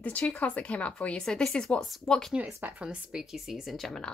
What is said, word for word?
the two cards that came out for you. So this is what's what can you expect from the spooky season, Gemini?